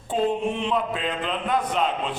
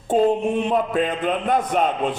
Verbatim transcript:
como uma pedra nas águas